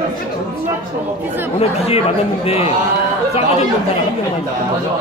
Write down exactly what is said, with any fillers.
오늘 비제이 만났는데 싸가지 없는 사람 한 명만 나온 거죠?